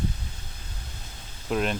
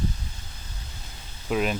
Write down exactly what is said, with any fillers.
put it in.